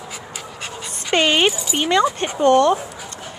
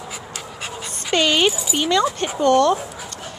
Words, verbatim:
Spayed female pit bull.